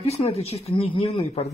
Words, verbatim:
Написано это чисто не дневные портбилды.